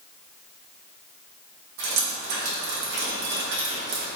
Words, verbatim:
(no speech)